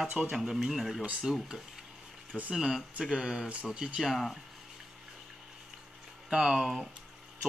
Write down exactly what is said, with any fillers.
抽奖的名额有十五个，可是呢，这个手机架到